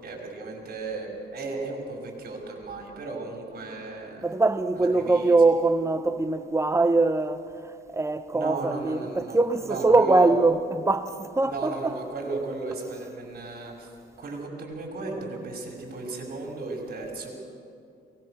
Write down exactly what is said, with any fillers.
che praticamente è, è un po' vecchiotto ormai, però comunque... Ma tu parli di quello proprio con Tobey Maguire e cosa? No, no, no, no, perché io ho visto no, solo quello, quello e basta. No, no, no, quello, quello è Spider-Man, quello con Tobey Maguire dovrebbe essere tipo il secondo o il terzo.